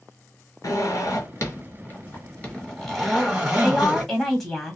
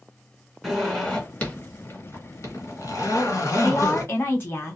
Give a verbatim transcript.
They are in idea.